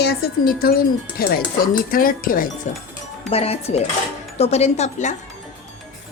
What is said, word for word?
असंच निथळून ठेवायचं, निथळत ठेवायचं बराच वेळ, तोपर्यंत आपला